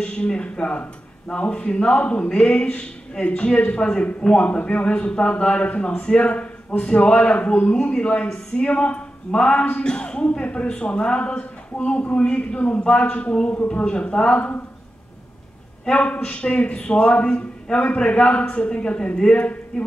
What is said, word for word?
este mercado. No final do mês é dia de fazer conta, vem o resultado da área financeira, você olha volume lá em cima, margens super pressionadas, o lucro líquido não bate com o lucro projetado, é o custeio que sobe, é o empregado que você tem que atender. E